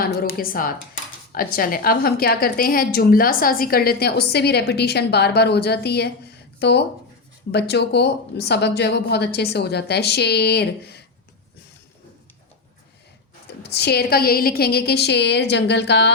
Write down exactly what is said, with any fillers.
जानवरों के साथ। अच्छा ले, अब हम क्या करते हैं, जुमला साजी कर लेते हैं, उससे भी रेपिटिशन बार बार हो जाती है तो बच्चों को सबक जो है वो बहुत अच्छे से हो जाता है। शेर, शेर का यही लिखेंगे कि शेर जंगल का